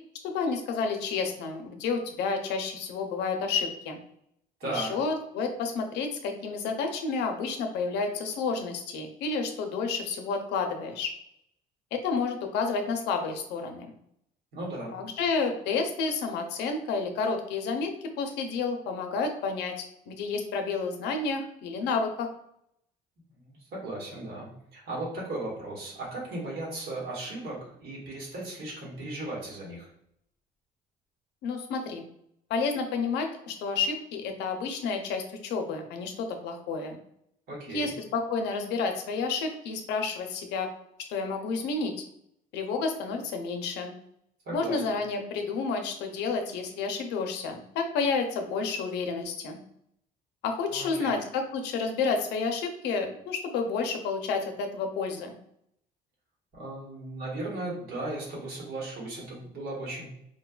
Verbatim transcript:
чтобы они сказали честно, где у тебя чаще всего бывают ошибки. Так. Еще стоит посмотреть, с какими задачами обычно появляются сложности или что дольше всего откладываешь. Это может указывать на слабые стороны. Ну да. Также тесты, самооценка или короткие заметки после дел помогают понять, где есть пробелы в знаниях или навыках. Согласен, да. А вот такой вопрос. А как не бояться ошибок и перестать слишком переживать из-за них? Ну смотри, полезно понимать, что ошибки– это обычная часть учебы, а не что-то плохое. Окей. Если спокойно разбирать свои ошибки и спрашивать себя, что я могу изменить, тревога становится меньше. Можно Согласен. заранее придумать, что делать, если ошибешься. Так появится больше уверенности. А хочешь Окей. узнать, как лучше разбирать свои ошибки, ну, чтобы больше получать от этого пользы? А, наверное, да, я с тобой соглашусь. Это было бы очень